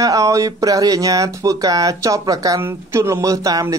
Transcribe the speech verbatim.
เอาประเรียนญาติผู้การจอบประกันจุดละมือตามใน